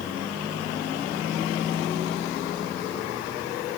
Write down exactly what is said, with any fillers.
(no speech)